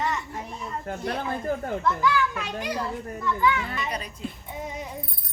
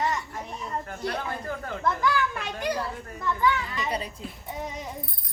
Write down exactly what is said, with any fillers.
करायची